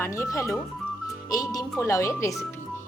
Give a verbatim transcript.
বানিয়ে ফেলো এই ডিম পোলাওয়ের রেসিপি।